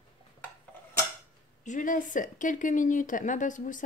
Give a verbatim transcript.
Je laisse quelques minutes ma basbousse